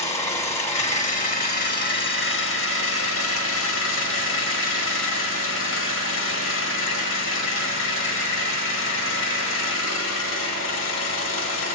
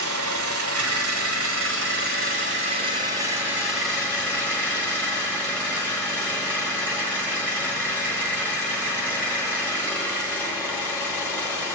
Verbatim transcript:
(no speech)